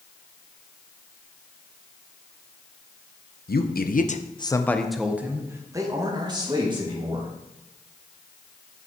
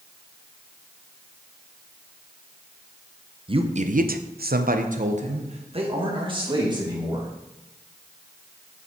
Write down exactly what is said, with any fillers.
You idiot, somebody told him. They aren't our slaves anymore.